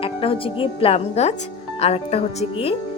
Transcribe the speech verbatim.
একটা হচ্ছে গিয়ে প্লাম গাছ আর একটা হচ্ছে গিয়ে